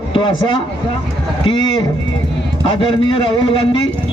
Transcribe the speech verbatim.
तो असा की आदरणीय राहुल गांधी